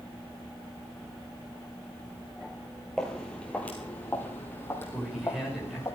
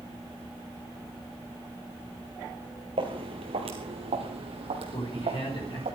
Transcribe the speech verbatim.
So he had an